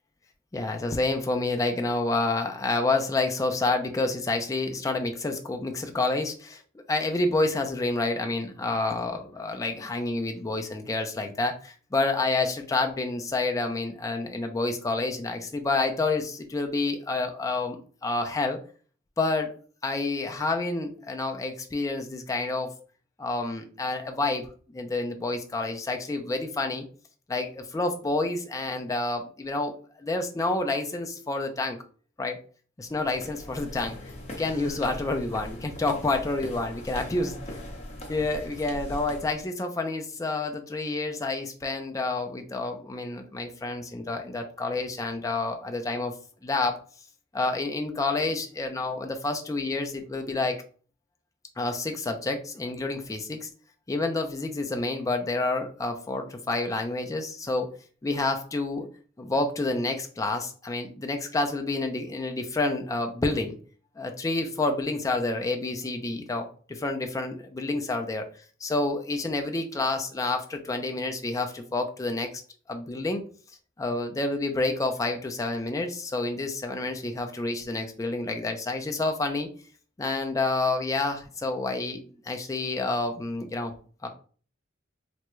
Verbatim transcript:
Yeah, so same for me. Like you know, uh, I was like so sad because it's actually it's not a mixed school, mixed college. Uh, every boys has a dream, right? I mean, uh, uh, like hanging with boys and girls like that. But I actually trapped inside. I mean, and in a boys' college, and actually, but I thought it's it will be a, a, a hell. But I haven't you know experienced this kind of um uh, a vibe in the in the boys' college. It's actually very funny, like full of boys and uh, you know there's no license for the tank, right? There's no license for the tank. We can use whatever we want, we can talk whatever we want, we can abuse. Yeah, we can. No, it's actually so funny. It's uh, the three years I spent uh, with uh, I mean my friends in the in that college, and uh, at the time of lab uh, in, in college, you know the first two years it will be like uh, six subjects, including physics. Even though physics is the main, but there are uh, four to five languages, so we have to walk to the next class. I mean, the next class will be in a di- in a different uh, building. Uh, three, four buildings are there. A, B, C, D. You know, different different buildings are there. So each and every class, after twenty minutes, we have to walk to the next uh, building. Uh, there will be a break of five to seven minutes. So in this seven minutes, we have to reach the next building like that. It's actually so funny. And uh, yeah, so I actually um, you know uh,